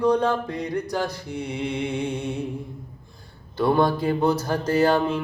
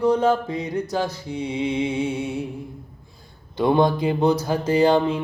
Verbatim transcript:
গোলাপের চাষি। তোমাকে বোঝাতে আমি